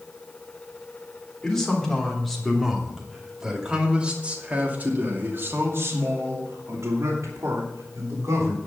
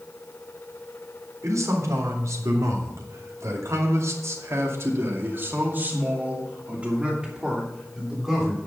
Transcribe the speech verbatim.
It is sometimes bemoaned that economists have today so small a direct part in the government